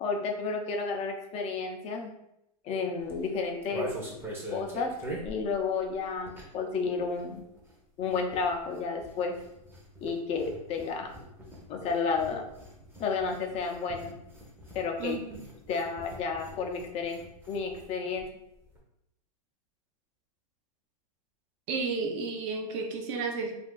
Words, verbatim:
Ahorita primero quiero agarrar experiencia en diferentes cosas y luego ya conseguir un, un buen trabajo ya después y que tenga, o sea, la, las ganancias sean buenas, pero que mm. sea ya por mi experiencia. Mi experiencia. ¿Y, ¿Y en qué quisieras